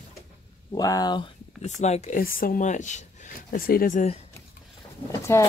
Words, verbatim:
Wow, it's like, it's so much. Let's see, there's a, a tag.